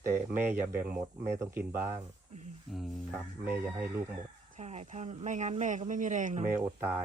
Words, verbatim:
แต่แม่อย่าแบ่งหมดแม่ต้องกินบ้างครับแม่อย่าให้ลูกหมดใช่ถ้าไม่งั้นแม่ก็ไม่มีแรงเนาะแม่อดตาย